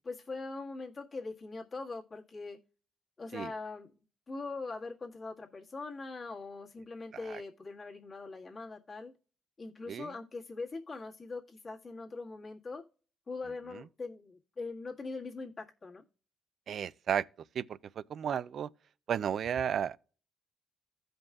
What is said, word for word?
pues, fue un momento que definió todo, porque, o Sí. sea, pudo haber contestado otra persona, o simplemente Exacto. pudieron haber ignorado la llamada, tal. Incluso, Sí. aunque se hubiesen conocido quizás en otro momento, pudo haber no Ujú. ten eh, no tenido el mismo impacto, ¿no? Exacto, sí, porque fue como algo, pues, no voy a